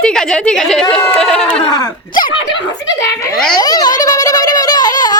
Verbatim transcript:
ঠিক আছে ঠিক আছে